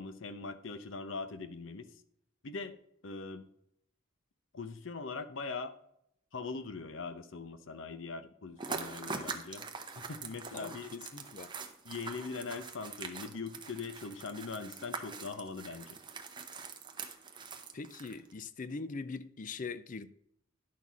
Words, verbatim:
hem maddi açıdan rahat edebilmemiz. Bir de e, pozisyon olarak bayağı havalı duruyor ya aga savunma sanayi diğer pozisyonlara bence. Mesela bir kesinlikle yenilenebilir enerji santralinde biyokütlede çalışan bir mühendisten çok daha havalı bence. Peki istediğin gibi bir işe gir,